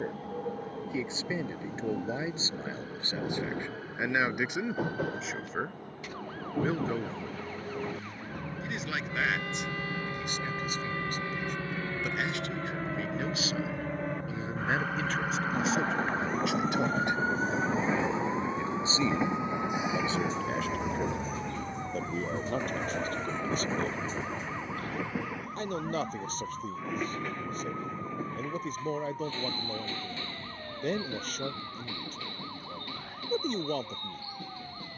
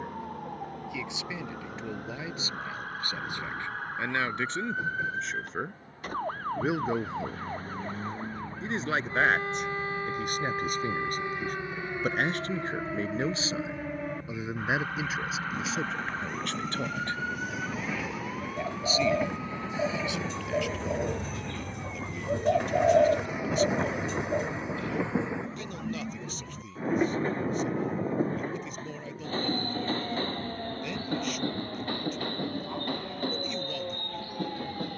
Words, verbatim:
He expanded into a wide smile of satisfaction. And now, Dixon, chauffeur, we'll go home. It is like that. And he snapped his fingers impatiently. But Ashton Kirk made no sign other than that of interest in the subject about which they talked. I can see, said Ashton Kirk, that we are not to trust the Captain's secrets. I know nothing of such things, said he. And what is more, I don't want to know anything. Then he sharpened the note. What do you want of me?